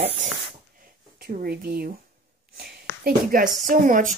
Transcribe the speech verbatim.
to review. Thank you guys so much.